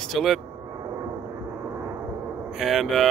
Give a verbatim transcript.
till it, and uh